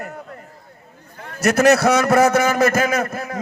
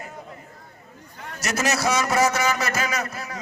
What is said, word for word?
जितने खान बरादरान बैठे न